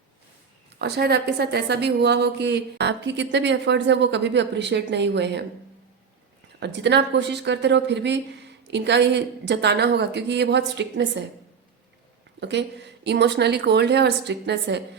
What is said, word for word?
और शायद आपके साथ ऐसा भी हुआ हो कि आपकी कितने भी एफर्ट्स है वो कभी भी अप्रिशिएट नहीं हुए हैं, और जितना आप कोशिश करते रहो फिर भी इनका ये जताना होगा, क्योंकि ये बहुत स्ट्रिक्टनेस है। ओके, इमोशनली कोल्ड है और स्ट्रिक्टनेस है।